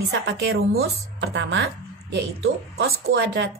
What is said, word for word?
Bisa pakai rumus pertama, yaitu cos kuadrat